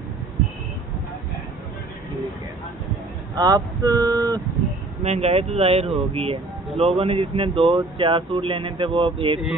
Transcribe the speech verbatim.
आप महंगाई तो जाहिर होगी है, लोगों ने जिसने दो चार सूट लेने थे वो अब एक